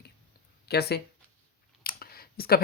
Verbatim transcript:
कैसे? इसका